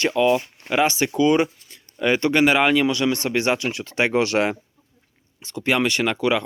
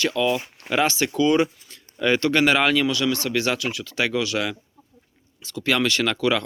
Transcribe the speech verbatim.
o rasy kur, to generalnie możemy sobie zacząć od tego, że skupiamy się na kurach